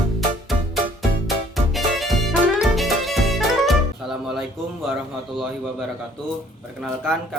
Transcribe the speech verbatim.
Assalamualaikum warahmatullahi wabarakatuh. Perkenalkan,